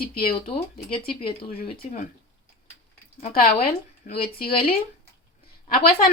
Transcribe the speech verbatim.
Ti pied autour, les petits pieds toujours, ti moun. On ka wel, nous retirer li. Après ça